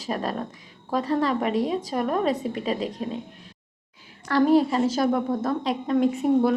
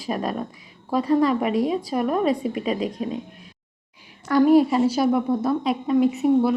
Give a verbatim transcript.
সাধারণ। কথা না বাড়িয়ে চলো রেসিপিটা দেখে নিই। আমি এখানে সর্বপ্রথম একটা মিক্সিং বোল